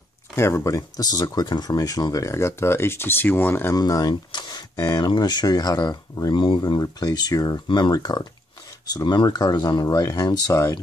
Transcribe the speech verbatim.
Hey everybody, this is a quick informational video. I got the H T C One M nine and I'm going to show you how to remove and replace your memory card. So the memory card is on the right hand side.